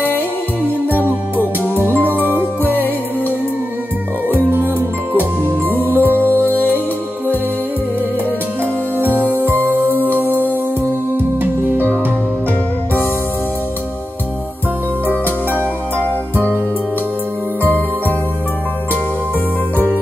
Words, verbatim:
Năm cùng nối quê hương, ôi năm cùng nối quê hương.